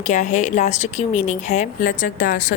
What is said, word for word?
क्या है, लास्ट की मीनिंग है लचकदार। सो